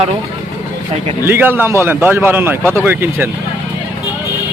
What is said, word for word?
Legal দাম বলেন, দশ বারো নয়, কত করে কিনছেন?